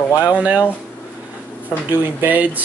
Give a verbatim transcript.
a while now from doing beds